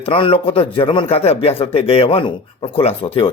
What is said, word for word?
ત્રણ લોકો તો જર્મન ખાતે અભ્યાસ અર્થે ગયા હોવાનું પણ ખુલાસો થયો.